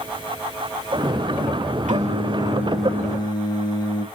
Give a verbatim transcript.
(no speech)